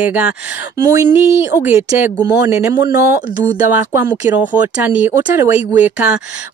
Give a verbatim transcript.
ega muini ugite ngumo nene muno thutha wa kwamukira hotani utari wa igwika